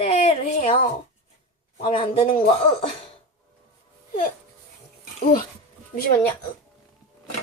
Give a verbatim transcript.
때를 해요. 마음에 안 드는 거. 우와, 잠시만요.